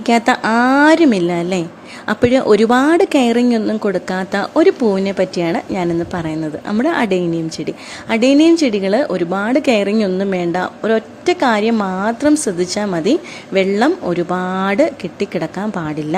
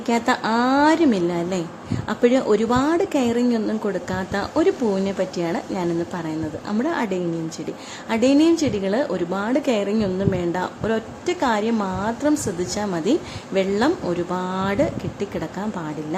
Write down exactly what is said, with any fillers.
ക്കാത്ത ആരുമില്ല അല്ലേ. അപ്പോൾ ഒരുപാട് കെയറിങ് ഒന്നും കൊടുക്കാത്ത ഒരു പൂവിനെ പറ്റിയാണ് ഞാനിന്ന് പറയുന്നത്. നമ്മുടെ അഡേനിയം ചെടി. അഡേനിയം ചെടികൾ ഒരുപാട് കെയറിങ് ഒന്നും വേണ്ട, ഒരൊറ്റ കാര്യം മാത്രം ശ്രദ്ധിച്ചാൽ മതി. വെള്ളം ഒരുപാട് കെട്ടിക്കിടക്കാൻ പാടില്ല.